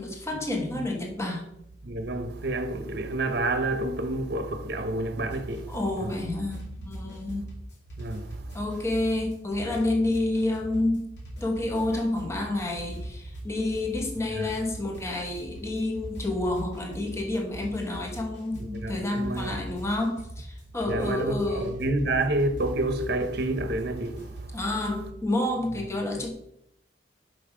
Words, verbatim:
phát triển hơn ở Nhật Bản. Vâng, thì em cũng chỉ biết Nara là trung tâm của Phật giáo của Nhật Bản đấy chị. Ồ vậy hả? Ừ. Ừ. Ok, có nghĩa là nên đi um, Tokyo trong khoảng ba ngày, đi Disneyland một ngày, đi chùa hoặc là đi cái điểm mà em vừa nói trong thời gian còn lại đúng không? Ở dạ, ở ở Ginza hay Tokyo Sky Tree cả đấy là chị. À, mô cái gọi là